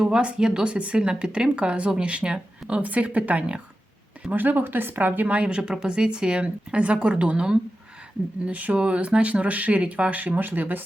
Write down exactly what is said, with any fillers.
у вас є досить сильна підтримка зовнішня в цих питаннях. Можливо, хтось справді має вже пропозиції за кордоном, що значно розширить ваші можливості.